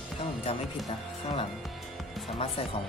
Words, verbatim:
ถ้าผมจำไม่ผิดนะข้างหลังสามารถใส่ของ